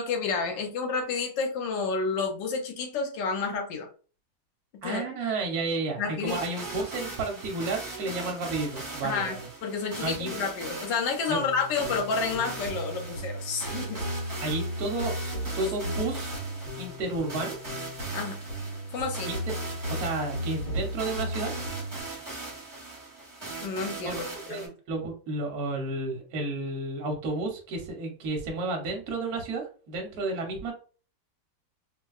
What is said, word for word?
Que mira, es que un rapidito es como los buses chiquitos que van más rápido. Entonces, Ah, ya, ya, ya. Es como hay un bus en particular que le llaman rapidito. Vale, ajá, vale. Porque son chiquitos Aquí, y rápidos. O sea, no es que son rápidos, pero corren más pues los, los buceros. Ahí todo, todo bus interurbano. Ajá. ¿Cómo así? Inter, o sea, que dentro de una ciudad. No entiendo. Lo, lo, el, el autobús que se, que se mueva dentro de una ciudad, dentro de la misma.